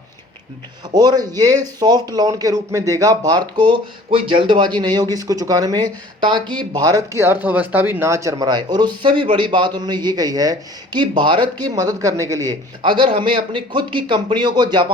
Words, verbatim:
और ये soft loan के रूप में देगा। भारत को कोई जल्दबाजी नहीं होगी इसको चुकाने में, ताकि भारत की अर्थव्यवस्था भी ना चरमराए। और उससे भी बड़ी बात उन्होंने ये कही है कि भारत की मदद करने के लिए अगर हमें अपनी खुद की कंपनियों को जापान